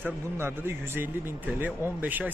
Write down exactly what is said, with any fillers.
Bunlarda da yüz elli bin T L on beş ay